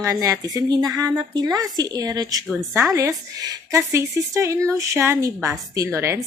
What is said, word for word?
Mga netizen, hinahanap nila si Erich Gonzalez kasi sister-in-law siya ni Basti Lorenzo.